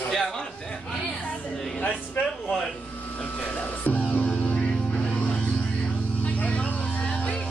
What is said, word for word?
Yeah, I want a pen. Yeah. I spent one. Okay.